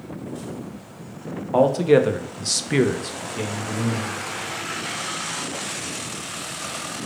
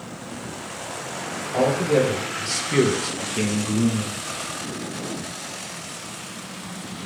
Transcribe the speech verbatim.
Altogether, the spirits became gloomy.